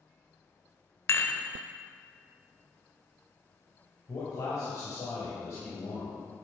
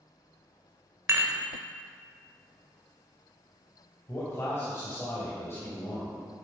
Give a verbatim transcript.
What class of society does he belong?